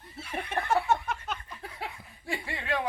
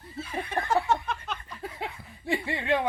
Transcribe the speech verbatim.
นี่เรื่อง